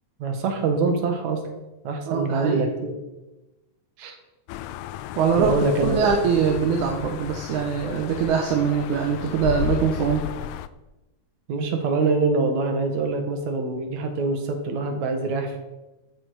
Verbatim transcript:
ما صح، نظام صح أصلا، أحسن اه من ده العملة حقيقي. كتير. وعلى رأي بقول لك الدكتور ده أنا، يعني بنتعب برضه، بس يعني انت كده احسن منكم، يعني انتوا كده الله يكون في عونكم. مش طلعنا هنا والله. أنا عايز أقول لك مثلا يجي حتى يوم السبت الواحد بقى عايز يريح